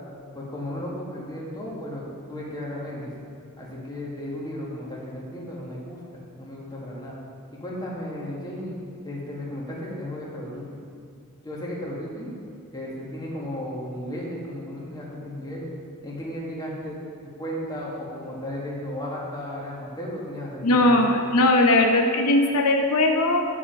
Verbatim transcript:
Pues como no lo comprendí del todo, bueno, tuve que dar a medias. Así que te digo un libro como tal que no entiendo, no me gusta, no me gusta para nada. Y cuéntame, Jamie, este, me comentaste que tengo de Call of Duty. Yo sé que Call of Duty eh, tiene como niveles, como un nivel. ¿En qué nivel llegaste tu cuenta o como tal de que lo vas a estar a o tenías hasta el No, no, la verdad es que yo instalé el juego